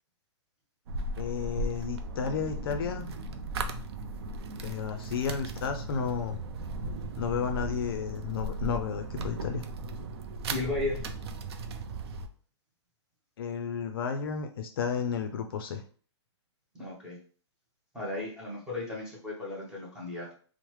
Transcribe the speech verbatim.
Eh, de Italia, de Italia. Pero así al vistazo no, no veo a nadie, no, no veo equipo de Italia. ¿Y el Bayern? El Bayern está en el grupo C. Ok. Vale, ahí, a lo mejor ahí también se puede colar entre los candidatos.